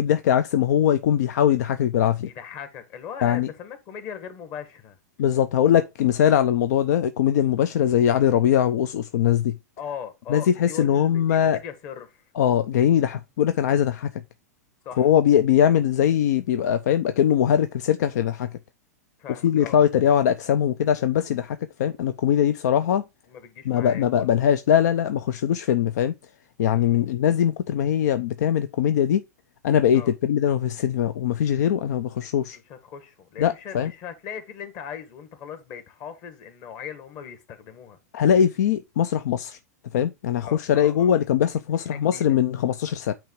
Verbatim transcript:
ضحك عكس ما هو يكون بيحاول يضحكك بالعافيه. يضحكك اللي هو يعني بسميها الكوميديا الغير مباشرة. بالظبط، هقول لك مثال على الموضوع ده. الكوميديا المباشره زي علي ربيع وقصقص والناس دي. اه الناس دي اه تحس ان دول هم دي كوميديا صرف. اه جايين يضحك، بيقول لك انا عايز اضحكك. صح. فهو بي... بيعمل زي بيبقى فاهم اكنه محرك للسيرك عشان يضحكك. وفي اللي فاهمك يطلعوا اه. يتريقوا على اجسامهم كده عشان بس يضحكك، فاهم؟ انا الكوميديا دي بصراحه ما بتجيش ما ب... ما معاك برضه. بقبلهاش. لا لا لا، ما اخشلوش فيلم، فاهم؟ يعني من الناس دي من كتر ما هي بتعمل الكوميديا دي، انا بقيت اه الفيلم ده لو في السينما ومفيش غيره انا ما بخشوش. مش هتخشه لان لا، مش ه- فاهم؟ مش هتلاقي فيه اللي انت عايزه وانت خلاص بقيت حافظ النوعية اللي هما بيستخدموها. هلاقي فيه مسرح مصر، انت فاهم؟ يعني اه هخش الاقي اه جوه اه اللي كان بيحصل في حاجة مسرح مصر جديدة. من خمستاشر سنه.